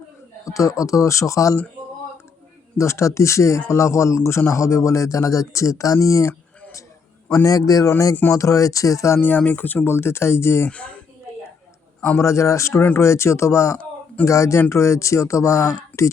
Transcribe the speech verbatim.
অত অত সকাল দশটা তিরিশে ফলাফল ঘোষণা হবে বলে জানা যাচ্ছে। তা নিয়ে অনেকদের অনেক মত রয়েছে। তা নিয়ে আমি কিছু বলতে চাই যে আমরা যারা স্টুডেন্ট রয়েছি অথবা গার্জেন রয়েছি অথবা টিচার